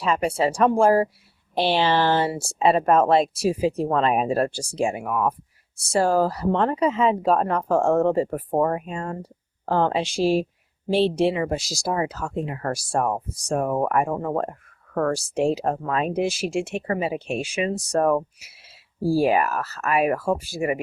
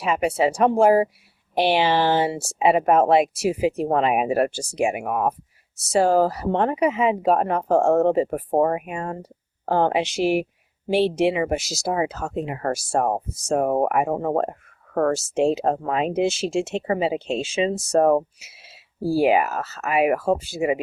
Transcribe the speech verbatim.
Pappas and Tumblr. And at about like two fifty-one, I ended up just getting off. So Monica had gotten off a, a little bit beforehand, um, and she made dinner, but she started talking to herself. So I don't know what her state of mind is. She did take her medication, so yeah, I hope she's going to be